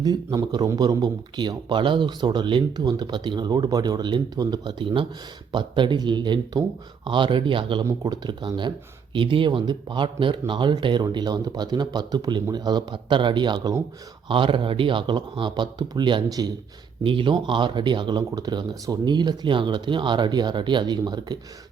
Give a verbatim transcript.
இது நமக்கு ரொம்ப ரொம்ப முக்கியம். பலாதோஸோட லென்த்து வந்து பார்த்திங்கன்னா, லோடு பாடியோட லென்த் வந்து பார்த்திங்கன்னா பத்தடி லென்த்தும் ஆறு அடி அகலமும் கொடுத்துருக்காங்க. இதே வந்து பார்ட்னர் நாலு டயர் வண்டியில் வந்து பார்த்திங்கன்னா பத்து புள்ளி மூணு அதாவது பத்தரை அடி அகலம் ஆறரை அடி அகலம் பத்து புள்ளி அஞ்சு நீளம் ஆறு அடி அகலம் கொடுத்துருக்காங்க. ஸோ நீளத்துலேயும் அகலத்துலேயும் ஆறு அடி ஆறு அடி அதிகமாக இருக்குது.